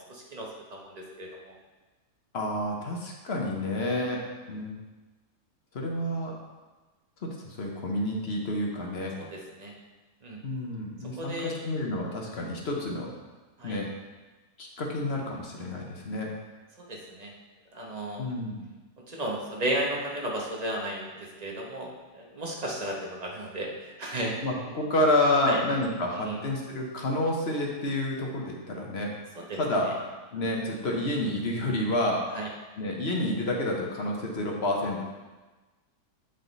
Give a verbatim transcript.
少し機能すると思うんですけれども。ああ、確かにね。うん。それは、そうですね、そういうコミュニティというかね。そうですね。うん。うん、にそこで参加してみるのは確かに一つのはい。ね、きっかけになるかもしれないですね。そうですね。あの、うん。もちろんその恋愛のための場所ではないんですけれども、え、もしかしたらっていうのがあるので、はい。ま、ここかはい。ら何か発あの展する可能性っていうところで言ったらね、そうでただ、すね。ね、ずっと家にいるよりは、はい。ね、家にいるだけだと可能性ゼロパーセン